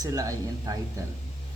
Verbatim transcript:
sila ay entitled